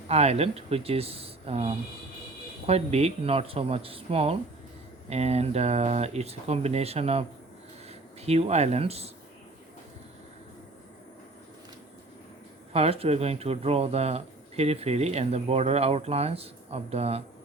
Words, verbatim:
island, which is um, quite big, not so much small, and uh, it's a combination of few islands. First, we're going to draw the periphery and the border outlines of the